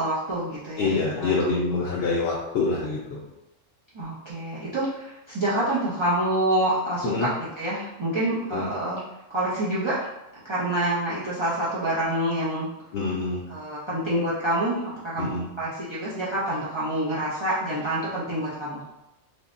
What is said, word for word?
Waktu gitu ya Iya, dia lebih Kak. menghargai waktulah gitu. Oke, itu sejak kapan tuh kamu, eee, suka Mhm. gitu ya? Mungkin, Mhm. eee, koleksi juga karena itu salah satu barang yang, Mhm mhm. eee, penting buat kamu? Apakah kamu Mhm. koleksi juga? Sejak kapan tuh kamu ngerasa jam tangan tuh penting buat kamu?